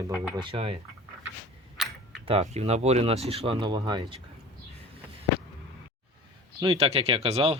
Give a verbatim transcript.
вибачає. Так, і в наборі у нас йшла нова гаєчка. Ну і так як я казав,